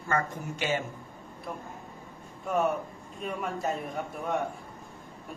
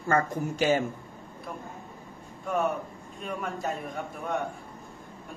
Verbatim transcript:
มาคุมเกมก็ก็คิดว่ามั่นใจอยู่ครับแต่ว่า